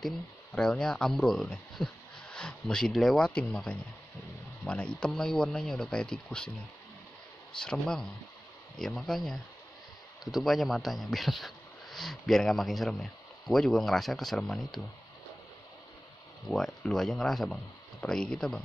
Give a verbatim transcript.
relnya ambrol nih. Mesti dilewatin makanya. Mana hitam lagi warnanya, udah kayak tikus ini, serem bang. Ya makanya tutup aja matanya biar biar nggak makin serem ya. Gua juga ngerasa kesereman itu. Gua lu aja ngerasa bang, apalagi kita bang.